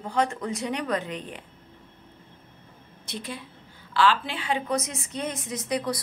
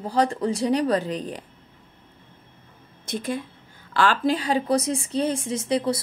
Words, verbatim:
बहुत उलझने बढ़ रही है। ठीक है, आपने हर कोशिश की है इस रिश्ते को